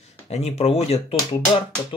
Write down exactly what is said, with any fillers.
Они проводят тот удар, который